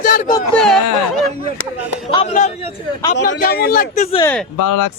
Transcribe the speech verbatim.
আপনার আপনার কেমন লাগতেছে? ভালো লাগছে।